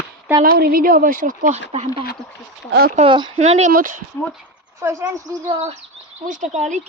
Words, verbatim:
Tää Lauri video voisi olla kohta tähän päätöksessä. Okay. No niin, mut. Mut, se olisi ensi video. Muistakaa like.